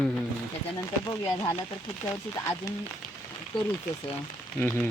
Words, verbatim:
त्याच्यानंतर बघूया झालं तर पुढच्या वर्षी अजून करूच असं.